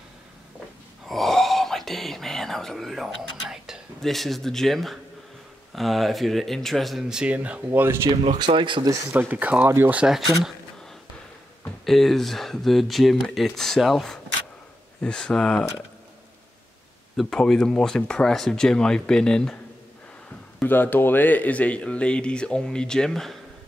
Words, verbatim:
Oh, my days, man, that was a long night. This is the gym. Uh, if you're interested in seeing what this gym looks like, so this is like the cardio section. Is the gym itself. It's uh, the probably the most impressive gym I've been in. Through that door there is a ladies only gym.